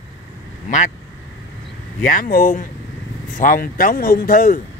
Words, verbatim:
mạch, giảm ùn, phòng chống ung thư.